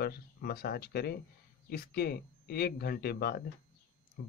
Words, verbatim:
पर मसाज करें। इसके एक घंटे बाद